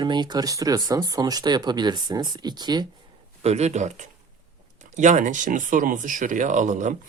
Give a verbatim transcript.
Bölmeyi karıştırıyorsanız sonuçta yapabilirsiniz. iki bölü dört. Yani şimdi sorumuzu şuraya alalım.